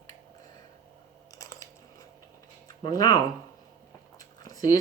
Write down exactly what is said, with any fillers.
มะนาวสี